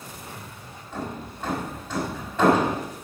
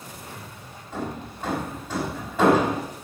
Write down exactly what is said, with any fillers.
(no speech)